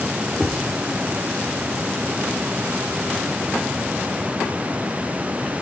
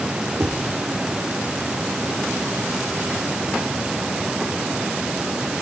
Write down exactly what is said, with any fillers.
(no speech)